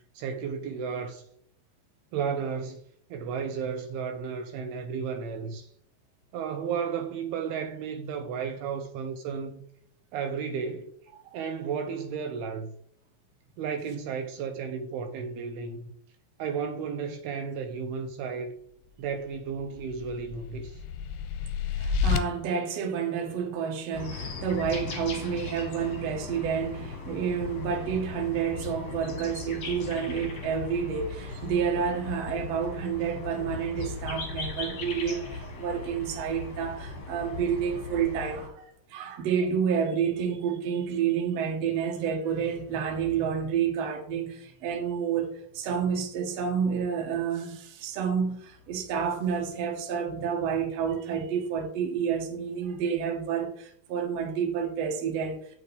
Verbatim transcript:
security guards, planners, advisors, gardeners, and everyone else, uh, who are the people that make the White House function every day. And what is their life like inside such an important building? I want to understand the human side that we don't usually notice. Uh, that's a wonderful question. The White House may have one president, eh, but it hundreds of workers eh, to run it every day. There are uh, about one hundred permanent staff members who live work inside the uh, building full time. They do everything: cooking, cleaning, maintenance, decorate, planning, laundry, gardening, and more. Some, st- some, uh, uh, some staff nurse have served the White House thirty, forty years, meaning they have worked for multiple presidents.